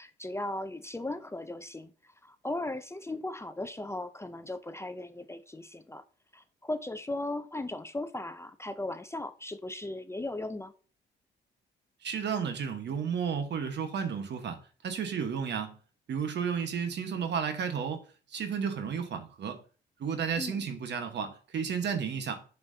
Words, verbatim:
只要语气温和就行。偶尔心情不好的时候，可能就不太愿意被提醒了。或者说，换种说法，开个玩笑，是不是也有用呢？适当的这种幽默，或者说换种说法，它确实有用呀。比如说用一些轻松的话来开头，气氛就很容易缓和。如果大家心嗯。情不佳的话，可以先暂停一下，